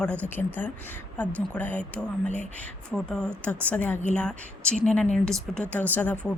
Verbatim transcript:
ಕೊಡೋದಕ್ಕೆ ಅಂತ ಅದನ್ನು ಕೂಡ ಆಯಿತು. ಆಮೇಲೆ ಫೋಟೋ ತೆಗ್ಸೋದೇ ಆಗಿಲ್ಲ. ಚಿನ್ನೆನ ನಿಂದಿರಿಸ್ಬಿಟ್ಟು ತೆಗ್ಸೋದ ಫೋಟೋ